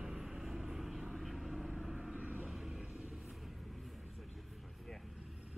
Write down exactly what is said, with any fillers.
(no speech)